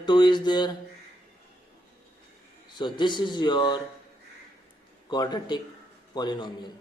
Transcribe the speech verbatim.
two is there. So this is your quadratic polynomial.